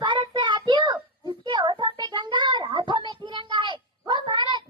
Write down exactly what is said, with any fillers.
भारत से आती हूँ जिसके होठों पे गंगा और हाथों में तिरंगा है, वो भारत